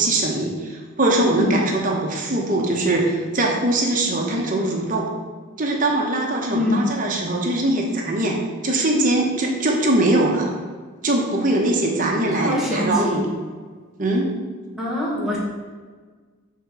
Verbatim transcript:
吸声音，或者说我能感受到我腹部就是在呼吸的时候它那种蠕动，就是当我拉到这种当下的时候，就是那些杂念就瞬间就就就没有了，就不会有那些杂念来打扰你。嗯啊，我